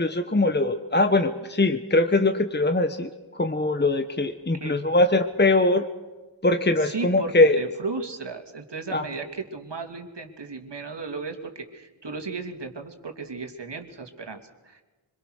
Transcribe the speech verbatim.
Incluso como lo, ah, bueno, sí, creo que es lo que tú ibas a decir, como lo de que incluso va a ser peor porque no es Sí, como porque te que, frustras. Entonces, a medida ah, que tú más lo intentes y menos lo logres, porque tú lo sigues intentando, es porque sigues teniendo esa esperanza.